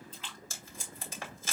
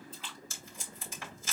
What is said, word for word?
(no speech)